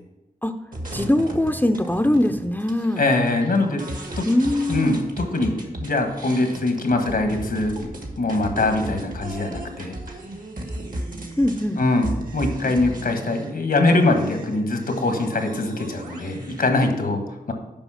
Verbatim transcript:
あ、自動更新とかあるんですね。えー、なので、とうん、特にじゃあ今月行きます、来月もまたみたいな感じじゃなくて、うんうん、もういっかいめいっかいしたい、やめるまで逆にずっと更新され続けちゃうので、行かないと、ま